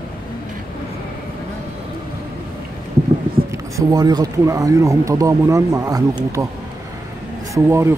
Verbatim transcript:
الثوار يغطون أعينهم تضامنا مع أهل الغوطة. الثوار